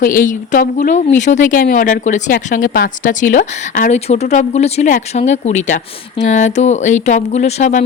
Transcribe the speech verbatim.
তো এই টপগুলো মিশো থেকে আমি অর্ডার করেছি, একসঙ্গে পাঁচটা ছিল, আর ওই ছোটো টপগুলো ছিল একসঙ্গে কুড়িটা। তো এই টপগুলো সব আমি